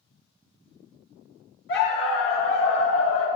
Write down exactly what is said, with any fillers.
(no speech)